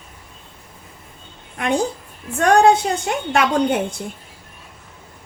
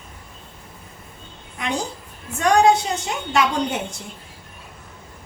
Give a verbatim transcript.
आणि जरासे असे दाबून घ्यायचे.